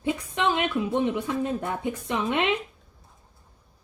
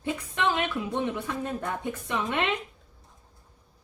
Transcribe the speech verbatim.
백성을 근본으로 삼는다. 백성을